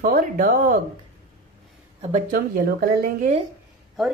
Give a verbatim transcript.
For dog. अब बच्चों हम येलो कलर लेंगे और